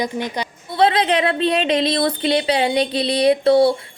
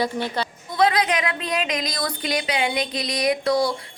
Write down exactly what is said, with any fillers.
रखने का। ओवर वगैरह भी है डेली यूज़ के लिए पहनने के लिए, तो